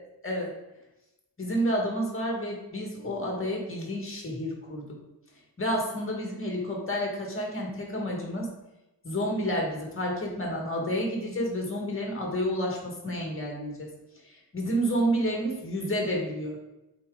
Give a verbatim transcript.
Evet. Bizim bir adamız var ve biz o adaya bildiğin şehir kurduk. Ve aslında bizim helikopterle kaçarken tek amacımız zombiler bizi fark etmeden adaya gideceğiz ve zombilerin adaya ulaşmasını engelleyeceğiz. Bizim zombilerimiz yüze de biliyor.